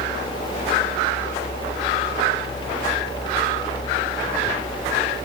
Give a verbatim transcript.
(no speech)